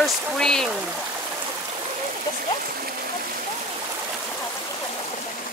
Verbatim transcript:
Spring.